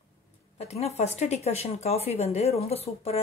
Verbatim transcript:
பார்த்தீங்கன்னா first decoction coffee வந்து ரொம்ப சூப்பராக